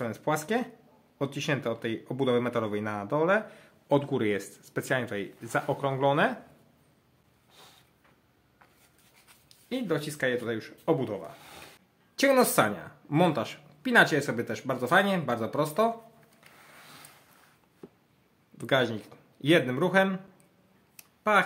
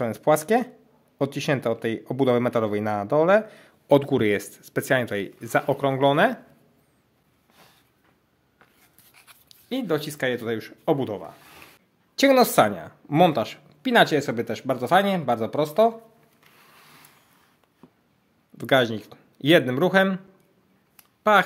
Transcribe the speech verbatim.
strona jest płaskie, odciśnięte od tej obudowy metalowej na dole. Od góry jest specjalnie tutaj zaokrąglone. I dociska je tutaj już obudowa. Ciągno ssania. Montaż. Wpinacie je sobie też bardzo fajnie, bardzo prosto. Wgaźnik jednym ruchem.